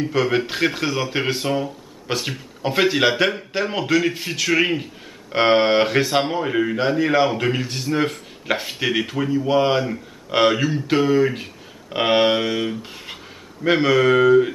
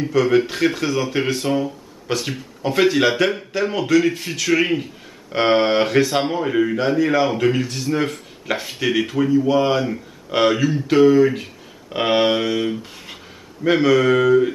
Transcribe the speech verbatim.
peuvent être très très intéressants parce qu'en fait il a tel, tellement donné de featuring euh, récemment. Il a eu une année là en deux mille dix-neuf, il a fité des vingt et un, euh, Young Thug, euh, même euh,